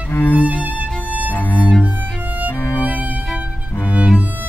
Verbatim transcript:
(no speech)